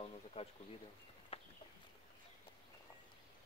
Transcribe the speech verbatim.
на закачку видео.